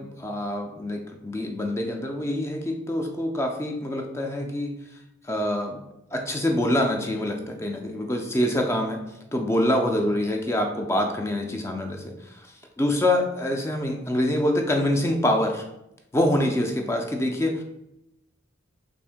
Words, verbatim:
Like B बंदे के अंदर वो यही है कि एक तो उसको काफ़ी मेरे को लगता है कि अ, अच्छे से बोलना आना चाहिए, मुझे लगता है कहीं न कहीं, बिकॉज़ सेल्स का काम है, तो बोलना बहुत ज़रूरी है कि आपको बात करनी आनी चाहिए सामने वाले से। दूसरा, ऐसे हम अंग्रेज़ी में बोलते हैं कन्विंसिंग पावर, वो होनी चाहिए उसके पास कि देखिए